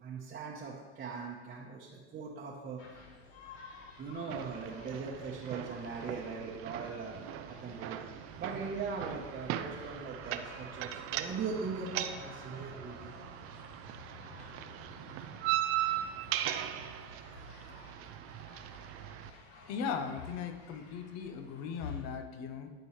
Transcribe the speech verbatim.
and sands of camp, campus, like fort of uh, you know uh, like desert festivals and area like royal uh, authenticity. But India like uh, restaurant like uh, sculptures. What do you think about the similar beauty? Yeah, I think I completely agree on that, you know.